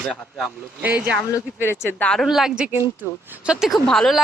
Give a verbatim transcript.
এই যে আমলকি পেরেছে, দারুণ লাগছে কিন্তু সত্যি খুব ভালো লাগছে।